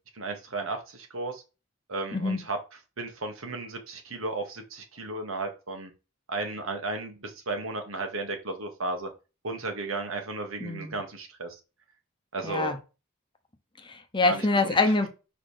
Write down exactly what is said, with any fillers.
Ich bin eins dreiundachtzig groß, ähm, Mhm. und habe bin von fünfundsiebzig Kilo auf siebzig Kilo innerhalb von ein ein bis zwei Monaten halt während der Klausurphase runtergegangen, einfach nur wegen dem Mhm. ganzen Stress. Also Ja. Ja, ich gar nicht finde das gesund. eigene